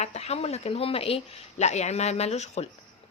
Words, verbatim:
التحمل، لكن هم ايه لا يعني ما مالوش خلق.